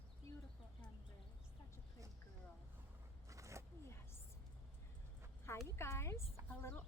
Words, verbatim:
Beautiful Amber, such a pretty girl. Yes. Hi you guys, a little